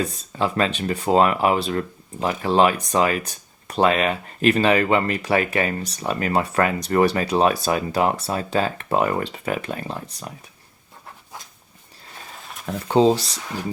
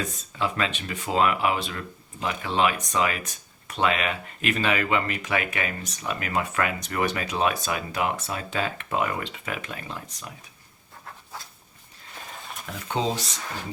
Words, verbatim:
As I've mentioned before, I, I was a, like a light side player, even though when we played games, like me and my friends, we always made the light side and dark side deck, but I always prefer playing light side. And of course,